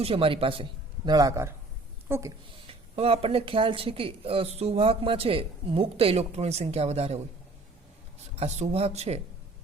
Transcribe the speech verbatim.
છે મારી પાસે નળાકાર. ઓકે, હવે આપણને ખ્યાલ છે કે સુવાહકમાં છે મુક્ત ઇલેક્ટ્રોનની સંખ્યા વધારે હોય. આ સુવાહક છે